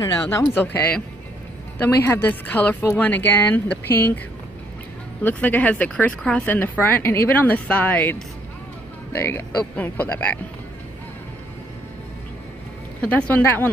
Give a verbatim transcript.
I don't know, that one's okay. Then we have this colorful one again, the pink. Looks like it has the crisscross in the front and even on the sides. There you go. Oh, let me pull that back. So that's one, that one